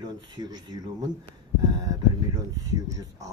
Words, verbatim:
миллион сегіз жүз елу мың, бір миллион сегіз жүз